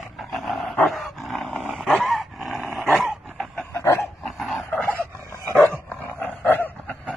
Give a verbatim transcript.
(no speech)